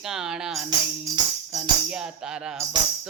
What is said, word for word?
કાણા નહીં કનૈયા તારા ભક્તો